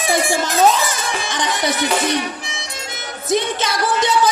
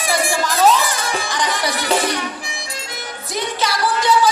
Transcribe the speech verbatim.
একটা হচ্ছে মানুষ আর একটা হচ্ছে জিন। জিনকে আগুন দিয়ে